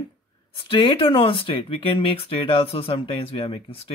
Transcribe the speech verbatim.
straight or non-straight. We can make straight also, sometimes we are making straight.